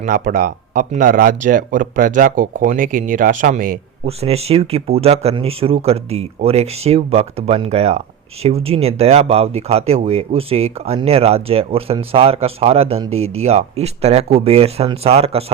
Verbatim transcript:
करना पड़ा। अपना राज्य और प्रजा को खोने की निराशा में उसने शिव की पूजा करनी शुरू कर दी और एक शिव भक्त बन गया। शिवजी ने दया भाव दिखाते हुए उसे एक अन्य राज्य और संसार का सारा धन दे दिया। इस तरह कुबेर संसार का